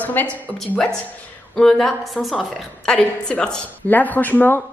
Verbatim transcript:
se remettre aux petites boîtes. On en a cinq cents à faire. Allez, c'est parti. Là franchement,